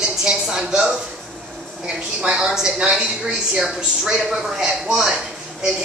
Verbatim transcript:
Tense on both. I'm going to keep my arms at ninety degrees here. Push straight up overhead. One.